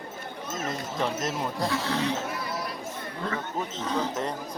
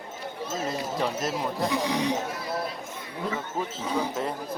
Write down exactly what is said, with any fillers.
mình chọn thêm một á. Coach chọn bé